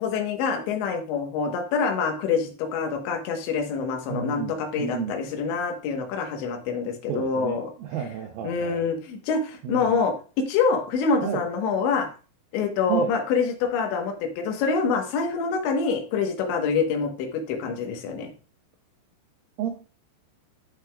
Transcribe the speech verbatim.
小銭が出ない方法だったら、まあ、クレジットカードかキャッシュレスの、まあ、そのなんとかペイだったりするなっていうのから始まってるんですけど、じゃあもう一応藤本さんの方は、えーとまあ、クレジットカードは持ってるけど、それをまあ財布の中にクレジットカードを入れて持っていくっていう感じですよね。あ